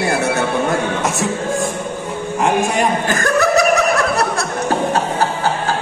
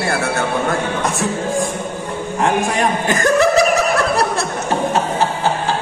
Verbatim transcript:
Ini ada telepon lagi, Bang. Halo sayang.